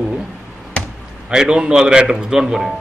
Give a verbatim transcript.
I don't know other attributes, don't worry.